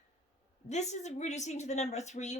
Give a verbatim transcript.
This is reducing to the number three,